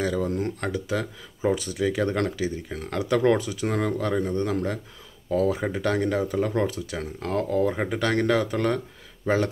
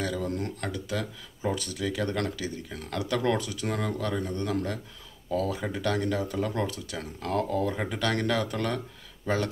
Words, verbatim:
നേരെ വന്നു അടുത്ത ഫ്ലോട്ട് സ്വിച്ചിലേക്ക് അത് കണക്ട് ചെയ്തിരിക്കുകയാണ്. അടുത്ത ഫ്ലോട്ട് സ്വിച്ച് എന്ന് പറയുന്നത് നമ്മുടെ ഓവർ ഹെഡ് ടാങ്കിൻ്റെ അകത്തുള്ള ഫ്ലോട്ട് സ്വിച്ചാണ്. ആ ഓവർ ഹെഡ് ടാങ്കിൻ്റെ അകത്തുള്ള വെള്ള